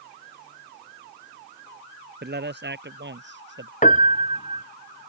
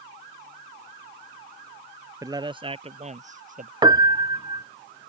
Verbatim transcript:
But let us act at once, said the Fool.